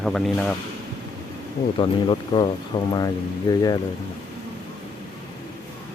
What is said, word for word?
ครับวันนี้นะครับโอ้ตอนนี้รถก็เข้ามาอย่างเยอะแยะเลยนะครับ